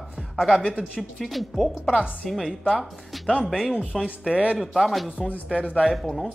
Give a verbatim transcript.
A gaveta de chip fica um pouco para cima aí, tá? Também um som estéreo, tá? Mas os sons estéreos da Apple não